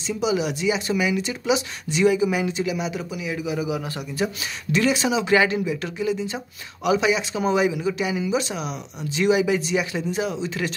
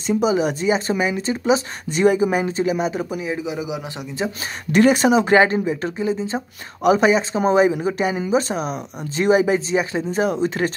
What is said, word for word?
Simple जी x को magnitude plus जी Y को म्याग्निट्युडलाई मात्र पनि एड गरेर गर्न सकिन्छ। डिरेक्सन अफ ग्रेडियन्ट भेक्टर केले दिन्छ अल्फा एक्स कमा वाई भनेको tan inverse ji Y by ji x ले दिन्छ विथ